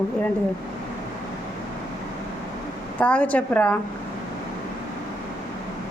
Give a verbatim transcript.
ఏంటి తాగు చెప్పురా.